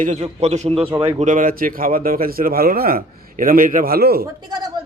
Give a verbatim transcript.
দেখেছো কত সুন্দর সবাই ঘুরে বেড়াচ্ছে, খাবার দাবার খাচ্ছে, সেটা ভালো না? এরকম এটা ভালো?